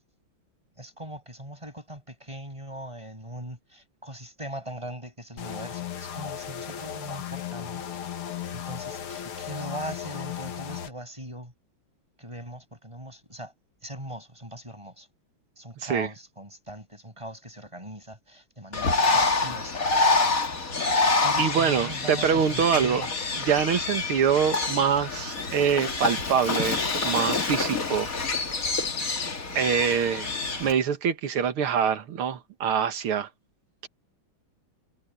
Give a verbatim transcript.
Es como que somos algo tan pequeño en un ecosistema tan grande que es el universo. Es como si nosotros no importamos. Entonces, ¿qué lo hace dentro de todo este vacío que vemos? Porque no hemos, o sea, es hermoso, es un vacío hermoso. Es un Sí, caos constante, es un caos que se organiza de manera maravillosa. y bueno, Entonces, te vamos, pregunto algo, ya en el sentido más eh, palpable, más físico, eh, me dices que quisieras viajar, ¿no? A Asia.